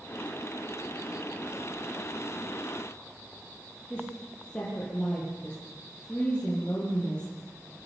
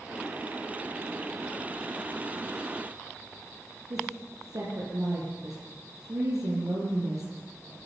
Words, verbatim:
His separate life was freezing loneliness.